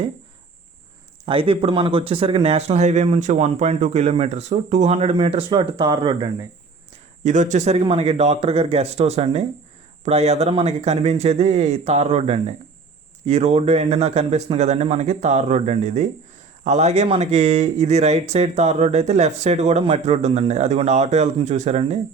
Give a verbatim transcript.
అయితే ఇప్పుడు మనకు వచ్చేసరికి నేషనల్ హైవే నుంచి one point two kilometres two hundred మీటర్స్లో అటు తార్ రోడ్ అండి. ఇది వచ్చేసరికి మనకి డాక్టర్ గారి గెస్ట్ హౌస్ అండి. ఇప్పుడు ఆ ఎదర మనకి కనిపించేది తార్ రోడ్ అండి. ఈ రోడ్డు ఎండినా కనిపిస్తుంది కదండి మనకి తార్ రోడ్ అండి ఇది. అలాగే మనకి ఇది రైట్ సైడ్ తార్ రోడ్ అయితే లెఫ్ట్ సైడ్ కూడా మట్టి రోడ్డు ఉందండి. అదిగోండి ఆటో వెళ్తుంది చూసారండి.